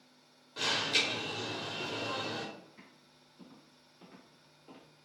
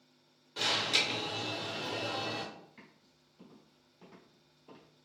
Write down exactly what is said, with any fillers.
(no speech)